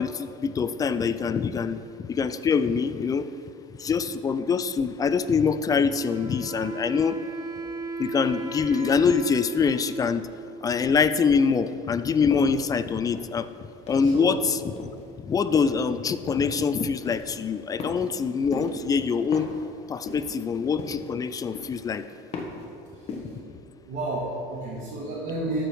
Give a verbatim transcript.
a little bit of time that you can you can you can spare with me, you know, just to just to I just need more clarity on this, and I know you can give me, I know with your experience you can uh, enlighten me more and give me more insight on it, uh, on what what does um, true connection feels like to you. Like I want to know, I want to get your own perspective on what true connection feels like. Wow. Okay, so let me